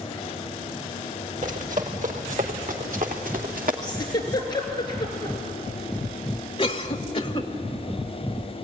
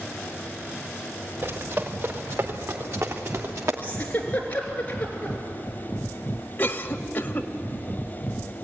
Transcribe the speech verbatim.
(no speech)